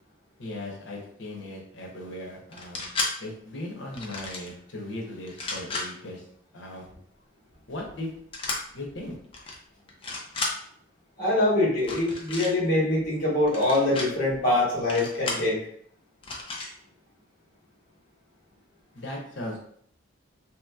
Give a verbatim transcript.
Yes, I've seen it everywhere. Um, it's been on my to-read list for ages. Um, what did you think? I loved it. It really made me think about all the different paths life can take. That sounds